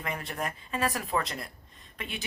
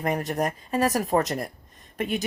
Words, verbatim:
advantage of that, and that's unfortunate. But you do